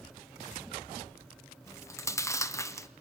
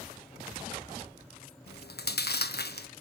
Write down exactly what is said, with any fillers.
(no speech)